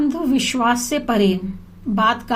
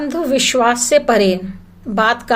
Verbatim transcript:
अंधविश्वास से परे बात